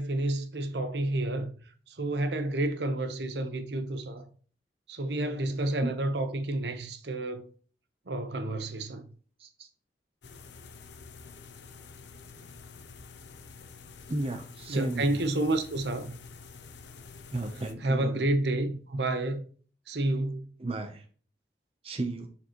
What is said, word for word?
finish this topic here. So had a great conversation with you, Tushar. So we have discussed another topic in next uh, uh, conversation. Yeah, Yeah, same thank here. you so much, Tushar. Yeah, thank Have a you. great day. Bye. See you. Bye. See you.